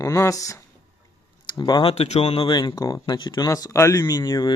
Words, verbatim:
У нас багато чого новенького. Значить, у нас алюмінієвий